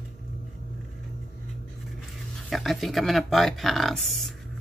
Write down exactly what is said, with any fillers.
Yeah, I think I'm going to bypass